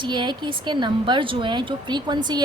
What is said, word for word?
ये है कि इसके नंबर जो हैं, जो फ्रीक्वेंसी